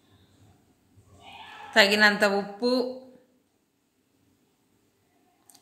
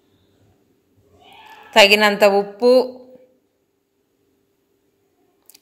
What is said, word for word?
తగినంత ఉప్పు,